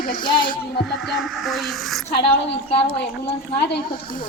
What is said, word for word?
જગ્યાએ, મતલબ કે આમ કોઈ ખાડાવાળો વિસ્તાર હોય, એમ્બ્યુલન્સ ના જઈ શકતી હોય